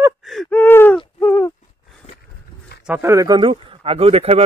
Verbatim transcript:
सतरे देखु आगू देखा